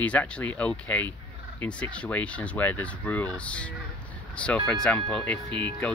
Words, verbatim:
He's actually okay in situations where there's rules. So for example, if he goes